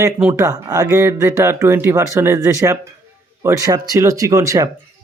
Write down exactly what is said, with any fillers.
অনেক মোটা। আগের যেটা টোয়েন্টি ভার্সনের যে শ্যাপ, ওই শ্যাপ ছিল চিকন শ্যাপ।